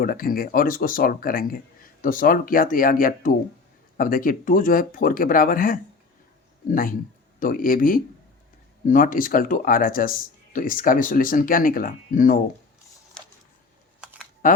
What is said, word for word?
रखेंगे और इसको सॉल्व करेंगे। तो सॉल्व किया तो ये आ गया टू। अब देखिए टू जो है फोर के बराबर है नहीं, तो ये भी not equal to R H S, तो इसका भी सॉल्यूशन क्या निकला नो।